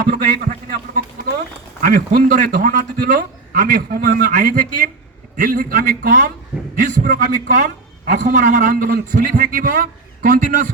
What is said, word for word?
আপোনালোকে এই কথাখিনি আপোনালোকক ক'লো আমি সুন্দৰে ধাৰণাটো দিলো আমি সময় সময় আহি থাকিম দিল্লীক আমি কম দিছপুৰক আমি কম অসমৰ আমাৰ আন্দোলন চলি থাকিব কণ্টিনিউৱাছ